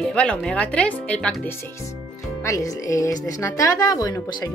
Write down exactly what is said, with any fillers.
Lleva el omega tres, el pack de seis. Vale, es, es desnatada, bueno, pues hay